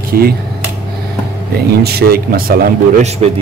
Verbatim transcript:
کی به این شکل مثلا برش بدید.